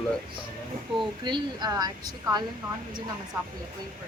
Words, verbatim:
இப்போ grill actually காலையில் non veg நாங்கள் சாப்பிடல போய்